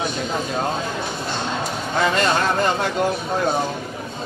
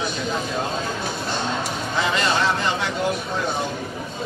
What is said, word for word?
水上桥，还有没有？还有没有？快给我都有了。